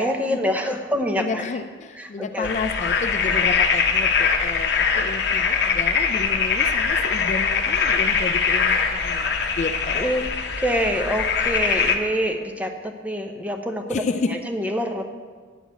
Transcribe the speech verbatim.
Airin ya, Minyak minyaknya. minyak Oke oke. panas. Nah, itu juga beberapa teknik gitu. Tapi intinya adalah dilindungi sama si igonnya tadi yang jadi keingetan, gitu. Oke oke, ini dicatat nih. Ya ampun aku dengernya aja ngiler loh.